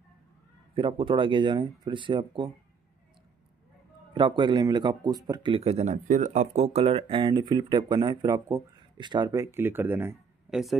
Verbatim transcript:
फिर आपको थोड़ा आगे जाना है, फिर से आपको फिर आपको एक लाइन मिलेगा, आपको उस पर क्लिक कर देना है। फिर आपको कलर एंड फिल टैप करना है, फिर आपको स्टार पे क्लिक कर देना है। ऐसे